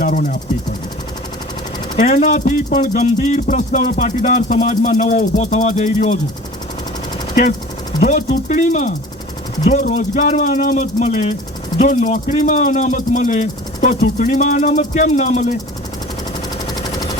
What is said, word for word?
વિચારોને આપવી પડે। એનાથી પણ ગંભીર પ્રશ્ન પાટીદાર સમાજમાં નવો ઊભો થવા જઈ રહ્યો છે કે જો ચૂંટણીમાં જો રોજગારમાં અનામત મળે, જો નોકરીમાં અનામત મળે, તો ચૂંટણીમાં અનામત કેમ ના મળે?